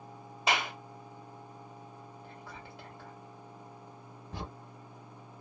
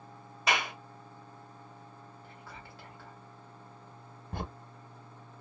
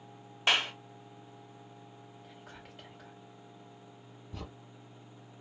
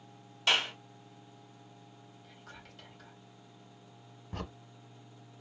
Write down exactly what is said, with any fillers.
Candy Crush, Candy Crush.